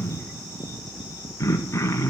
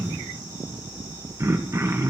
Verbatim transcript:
(no speech)